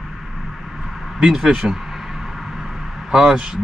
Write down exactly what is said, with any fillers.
Been fishing. Hash